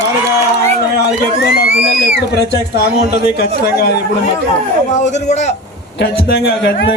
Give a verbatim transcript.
వాళ్ళకి ఎప్పుడు నా గుండెల్లో ఎప్పుడు ప్రత్యేక స్థానం ఉంటుంది ఖచ్చితంగా. ఎప్పుడు ఖచ్చితంగా ఖచ్చితంగా